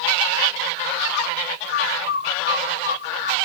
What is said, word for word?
(no speech)